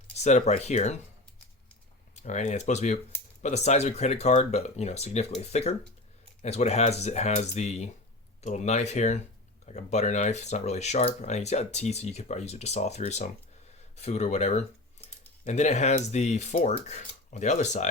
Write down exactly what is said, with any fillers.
set up right here. All right, and it's supposed to be about the size of a credit card, but you know, significantly thicker. And so what it has is it has the, the little knife here, like a butter knife. It's not really sharp. I mean, it's got teeth, so you could probably use it to saw through some food or whatever. And then it has the fork on the other side.